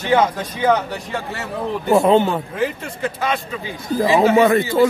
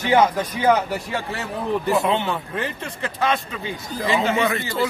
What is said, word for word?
Shia, the Shia, the Shia claim, oh, this was the greatest catastrophe yeah, in the Omar history of